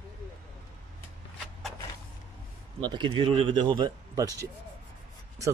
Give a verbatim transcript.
Ma takie dwie rury wydechowe, patrzcie.